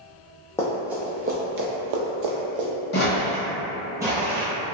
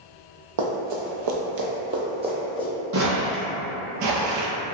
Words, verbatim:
(no speech)